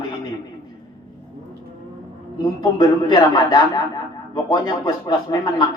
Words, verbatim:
ini. Mumpung belum Ramadan, pokoknya pas-pas memang